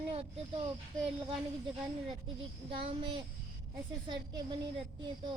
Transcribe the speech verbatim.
होते तो पेड़ लगाने की जगह नहीं रहती थी। गांव में ऐसे सड़कें बनी रहती हैं तो